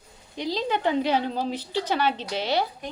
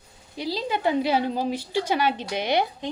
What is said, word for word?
ಎಲ್ಲಿಂದ ತಂದ್ರಿ ಹನುಮಮ್? ಇಷ್ಟು ಚೆನ್ನಾಗಿದೆ.